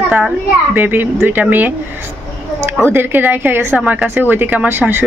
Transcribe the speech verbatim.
তার বেবি দুইটা মেয়ে, ওদেরকে রেখে গেছে আমার কাছে। ওইদিকে আমার শাশুড়ি